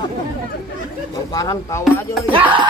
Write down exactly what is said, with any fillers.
Lebaran tawa aja lagi.